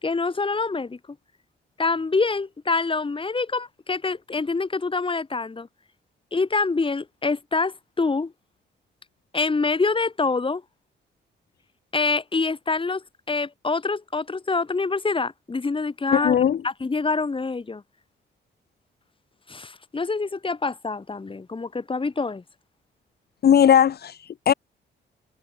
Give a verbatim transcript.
que no solo los médicos, también están los médicos que te entienden que tú estás molestando. Y también estás tú en medio de todo eh, y están los eh, otros otros de otra universidad diciendo de que ah, uh-huh. aquí llegaron ellos. No sé si eso te ha pasado también, como que tú has visto eso. Mira,